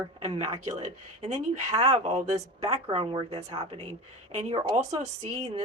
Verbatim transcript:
immaculate. And then you have all this background work that's happening, and you're also seeing this